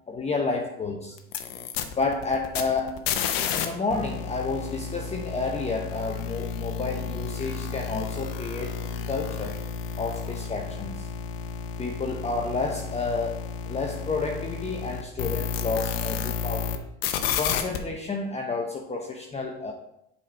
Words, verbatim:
real life goals. But at uh, in the morning, I was discussing earlier, uh, mo- mobile usage can also create culture of distractions. People are less uh, less productivity and students lost uh, concentration and also professional. Uh,